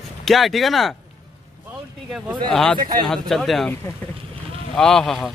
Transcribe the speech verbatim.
क्या है, ठीक है ना? बहुत ठीक है, बहुत। हाँ हाँ चलते हैं हम। आ हा हा